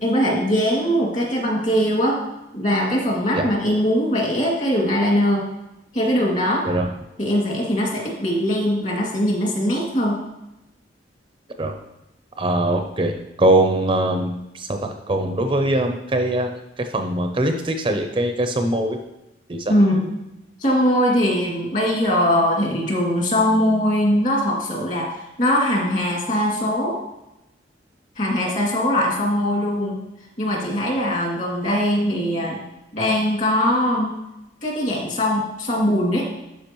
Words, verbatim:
Em có thể dán một cái cái băng keo á vào cái phần mắt mà Dạ, em muốn vẽ cái đường eyeliner theo cái đường dạ đó, rồi, thì em vẽ thì nó sẽ ít bị len và nó sẽ nhìn nó sẽ nét hơn. dạ rồi. Ờ, ok. Còn ờ, sao ta? Còn đối với ờ, cái ờ, cái phần mà cái lipstick sao vậy? Cái cái son môi ấy, thì sao? Ừ. Son môi thì bây giờ thị trường son môi nó thật sự là nó hàng hà sa số, hàng hà sa số loại son môi luôn. Nhưng mà chị thấy là gần đây thì à, đang có cái cái dạng son son bùn ấy,